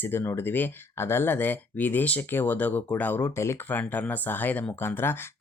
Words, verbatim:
ಇದನ್ನು ನೋಡಿದ್ವಿ. ಅದಲ್ಲದೆ ವಿದೇಶಕ್ಕೆ ಹೋದಾಗೂ ಕೂಡ ಅವರು ಟೆಲಿಪ್ರಾಂಪ್ಟರ್ನ ಸಹಾಯದ ಮುಖಾಂತರ